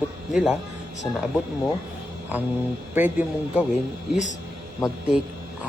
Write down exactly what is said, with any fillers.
nila sa naabot mo, ang pwede mong gawin is mag-take